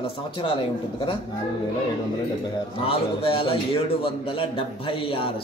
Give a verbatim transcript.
సంవత్సరాలు అయి ఉంటుంది కదా నాలుగు వేల ఏడు వందల డెబ్బై ఆరు నాలుగు వేల ఏడు వందల డెబ్బై ఆరు